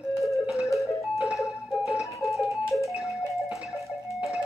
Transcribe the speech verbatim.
(no speech)